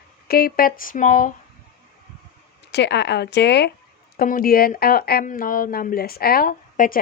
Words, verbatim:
K-Pet-Small C A L C, kemudian L M nol satu enam L, P C